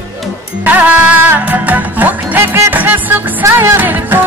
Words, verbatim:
মুখ ঢেকেছে সুখ সায়রের